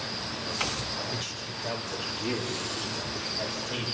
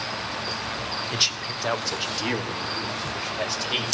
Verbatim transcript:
It should be picked out with such dear, as taste.